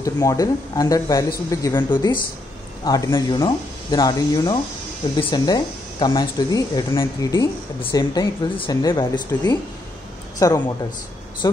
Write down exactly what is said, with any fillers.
the module, and that values will be given to this Arduino Uno. Then Arduino Uno will be send a commands to the eight two nine three D. At the same time, it will send a values to the servo motors. So